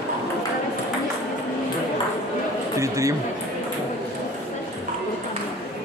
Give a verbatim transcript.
три-три.